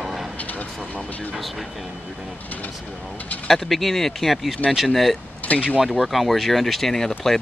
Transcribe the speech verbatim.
That's something I'm gonna do this weekend. We're gonna, we're gonna see the whole. At the beginning of camp, you mentioned that things you wanted to work on was your understanding of the play